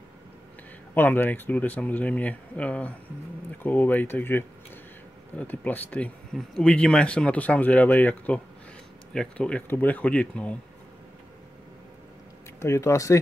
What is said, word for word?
O, tam ten extrude samozřejmě uh, kovovej, takže uh, ty plasty. Hm. Uvidíme, jsem na to sám zvědavý, jak to, jak to, jak to bude chodit. No. Takže to asi